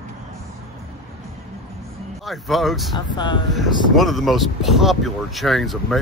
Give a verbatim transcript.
Hi folks. Hi folks. One of the most popular chains of